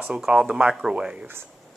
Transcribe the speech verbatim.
also called the microwaves.